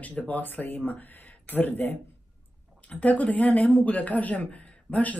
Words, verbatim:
znači da Bosla ima tvrde. Tako da ja ne mogu da kažem baš